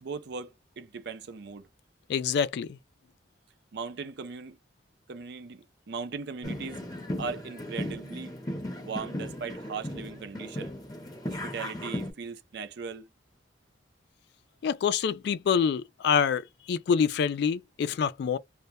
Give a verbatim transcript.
Both work, it depends on mood. Exactly. Mountain commun- community mountain communities are incredibly warm despite harsh living condition. Hospitality feels natural. Yeah, coastal people are equally friendly, if not more.